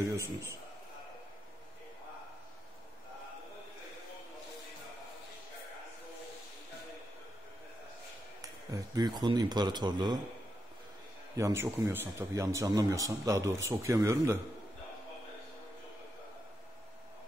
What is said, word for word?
Görüyorsunuz. Evet, Büyük Hun İmparatorluğu. Yanlış okumuyorsam tabii, yanlış anlamıyorsam, daha doğrusu okuyamıyorum da.